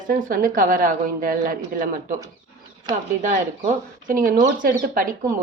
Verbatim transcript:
Lessons வந்து cover ஆகும் இந்த இதில் மட்டும். ஸோ அப்படி தான் இருக்கும். ஸோ நீங்கள் நோட்ஸ் எடுத்து படிக்கும்போது